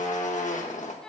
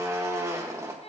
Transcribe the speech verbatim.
(no speech)